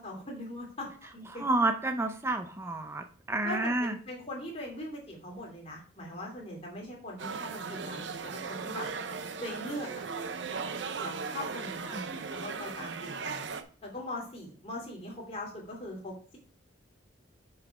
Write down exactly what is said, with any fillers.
สองคนนึงว่า ฮอตอะเนาะ สาวฮอต อา ไม่ แต่เป็น เป็นคนที่ตัวเองวิ่งไปจีบเขาหมดเลยนะ หมายความว่าส่วนใหญ่จะไม่ใช่คนที่ชอบคนอื่น แต่จะเป็นคนที่แบบตัวเองเลือกอะ แบบชอบคนนี้ แล้วก็ไปตามจีบ แล้วก็ ม. สี่ ม. สี่ นี่คบยาวสุดก็คือคบ สิ